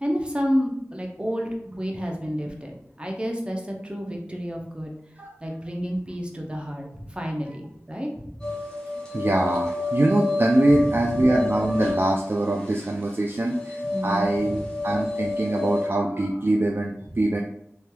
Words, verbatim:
And if some like old weight has been lifted, I guess that's the true victory of good, like bringing peace to the heart, finally, right? Yeah, you know, Tanvir, as we are now in the last hour of this conversation, Mm-hmm. I am thinking about how deeply we went, we went